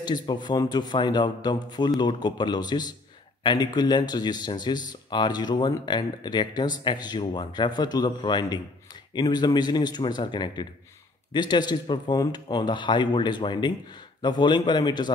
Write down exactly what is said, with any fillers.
is performed to find out the full load copper losses and equivalent resistances R zero one and reactance X zero one. Refer to the winding in which the measuring instruments are connected. This test is performed on the high voltage winding. The following parameters are